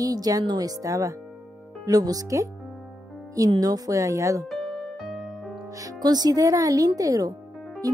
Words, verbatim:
y ya no estaba. Lo busqué y no fue hallado. Considera al íntegro